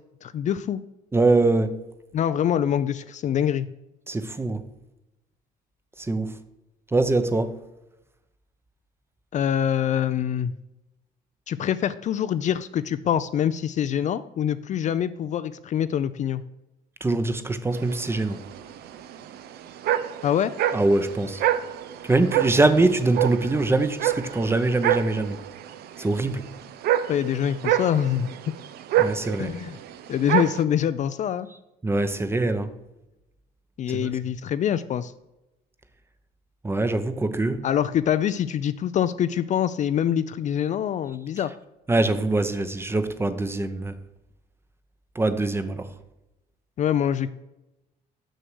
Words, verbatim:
Truc de fou. Ouais, ouais, ouais. Non, vraiment, le manque de sucre, c'est une dinguerie. C'est fou, hein. C'est ouf. Vas-y, à toi. Euh, Tu préfères toujours dire ce que tu penses, même si c'est gênant, ou ne plus jamais pouvoir exprimer ton opinion? Toujours dire ce que je pense, même si c'est gênant. Ah ouais? Ah ouais, je pense. Même jamais tu donnes ton opinion, jamais tu dis ce que tu penses, jamais, jamais, jamais, jamais. C'est horrible. Il y a des gens qui font ça. Ouais, c'est vrai. Il y a des gens qui sont déjà dans ça. Hein. Ouais, c'est réel. Hein. Et ils le vivent très bien, je pense. Ouais, j'avoue, quoique. Alors que t'as vu, si tu dis tout le temps ce que tu penses et même les trucs gênants, bizarre. Ouais, j'avoue, vas-y, vas-y, j'opte pour la deuxième. Pour la deuxième, alors. Ouais, moi, j'ai